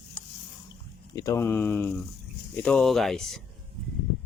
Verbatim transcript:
Itong ito guys,